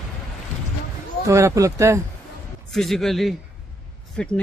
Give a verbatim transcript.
तो अगर आपको लगता है फिजिकली फिटनेस